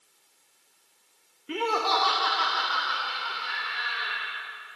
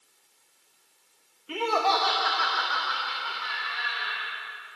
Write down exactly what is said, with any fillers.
(no speech)